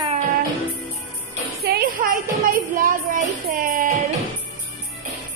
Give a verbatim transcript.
Say hi to my vlog, Rysel.